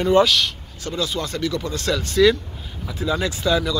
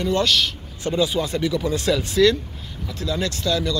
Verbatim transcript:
Rush. So I just want to big up on yourself. See? Until the next time, you're going